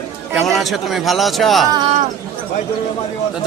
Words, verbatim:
কেমন আছো তুমি? ভালো আছো?